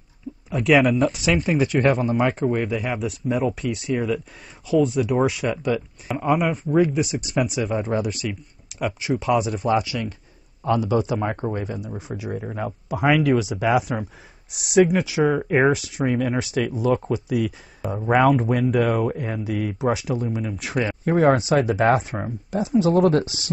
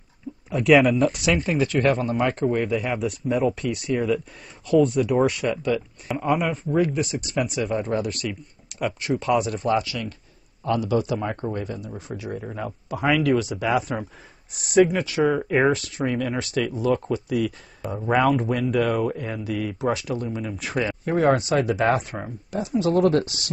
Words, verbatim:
again, and same thing that you have on the microwave, they have this metal piece here that holds the door shut. But on a rig this expensive, I'd rather see a true positive latching on the, both the microwave and the refrigerator. Now, behind you is the bathroom. Signature Airstream Interstate look with the uh, round window and the brushed aluminum trim. Here we are inside the bathroom. Bathroom's a little bit